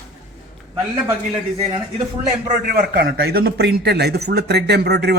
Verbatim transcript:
നല്ല ഭംഗിയുള്ള ഡിസൈനാണ്. ഇത് ഫുൾ എംബ്രോയിഡറി വർക്കാണ് കേട്ടോ. ഇതൊന്നും പ്രിന്റ് അല്ല, ഇത് ഫുൾ ത്രെഡ് എംബ്രോയിഡറി